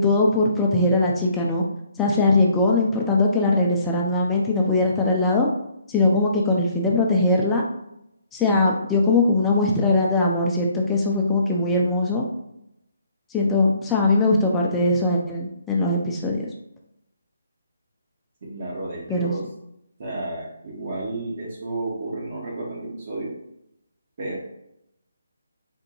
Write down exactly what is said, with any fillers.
todo por proteger a la chica, ¿no? O sea, se arriesgó, no importando que la regresara nuevamente y no pudiera estar al lado, sino como que con el fin de protegerla, o sea, dio como, como una muestra grande de amor, ¿cierto? Que eso fue como que muy hermoso. Siento, o sea, a mí me gustó parte de eso en, en los episodios, Sí, claro, de hecho, pero o sí. sea, igual eso ocurre, no recuerdo en qué episodio, pero